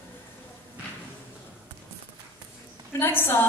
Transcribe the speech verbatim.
The next song